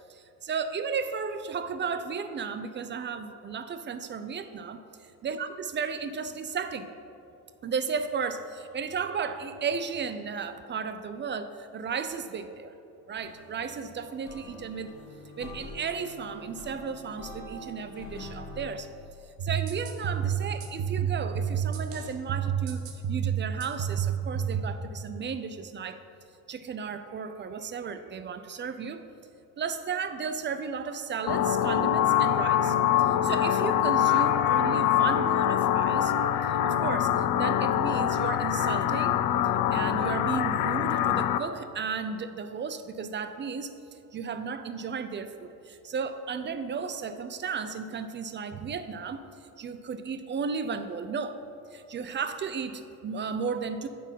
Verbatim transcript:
So even if I talk about Vietnam, because I have a lot of friends from Vietnam, they have this very interesting setting. And they say, of course, when you talk about the Asian uh, part of the world, rice is big there, right? Rice is definitely eaten with, when in any farm, in several farms, with each and every dish of theirs. So in Vietnam, they say if you go, if you, someone has invited you, you to their houses, of course there got to be some main dishes like chicken or pork or whatever they want to serve you. Plus that, they'll serve you a lot of salads, condiments, and rice. So if you consume only one bowl of rice, of course, then it means you're insulting and you're being rude to the cook and the host, because that means you have not enjoyed their food. So under no circumstance in countries like Vietnam, you could eat only one bowl. No, you have to eat uh, more than two